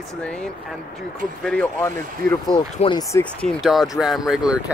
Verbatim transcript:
Today and do a quick video on this beautiful twenty sixteen Dodge Ram regular cab.